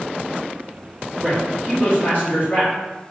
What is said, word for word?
Great. Keep those passengers back.